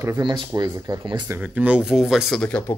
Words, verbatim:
Pra ver mais coisa, cara, com mais tempo. Aqui meu voo vai ser daqui a pouco.